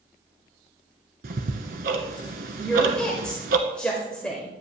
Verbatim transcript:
You're it, just the same.